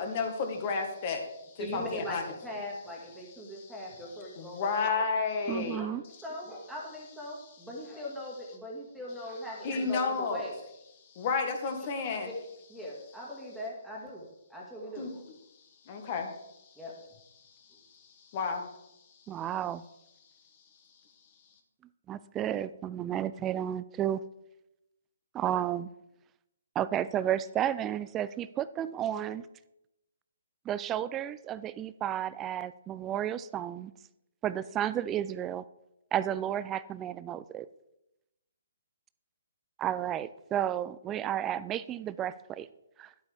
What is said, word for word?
I never fully grasped that. So you mean like the path, like if they choose this path, your story can go right. Mm-hmm. So I believe so, but he still knows it. But he still knows how to he knows. Way. Right, that's what I'm saying. Yeah, I believe that. I do. I truly do. Okay. Yep. Wow. Wow. That's good. I'm gonna meditate on it too. Um. Okay, so verse seven, it says, he put them on the shoulders of the ephod as memorial stones for the sons of Israel, as the Lord had commanded Moses. All right, so we are at making the breastplate.